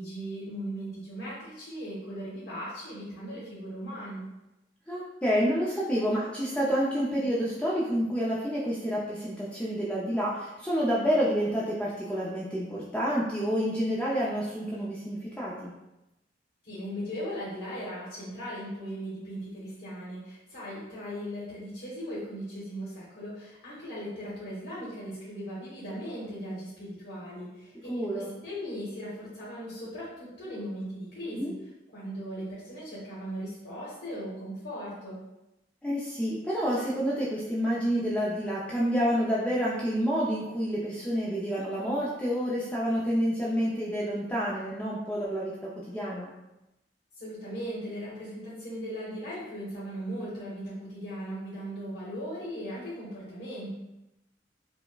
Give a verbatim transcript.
Gi- movimenti geometrici e colori vivaci, evitando le figure umane. Okay, non lo sapevo, ma c'è stato anche un periodo storico in cui alla fine queste rappresentazioni dell'aldilà sono davvero diventate particolarmente importanti o in generale hanno assunto nuovi significati? Sì, nel Medioevo l'aldilà era centrale in poemi e dipinti cristiani. Sai, tra il tredicesimo e il quindicesimo secolo anche la letteratura islamica descriveva vividamente i viaggi spirituali e Sicuro. questi temi si rafforzavano soprattutto nei momenti di crisi, Mh-mh. quando le persone cercavano risposte o conforto. Eh sì, però secondo te queste immagini dell'aldilà cambiavano davvero anche il modo in cui le persone vedevano la morte o restavano tendenzialmente idee lontane, no, un po' dalla vita quotidiana? Assolutamente, le rappresentazioni dell'aldilà influenzavano molto la vita quotidiana, guidando valori e anche comportamenti.